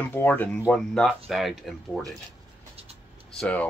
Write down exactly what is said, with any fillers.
board and one not bagged and boarded. So